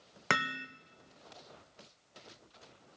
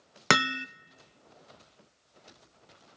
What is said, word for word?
(no speech)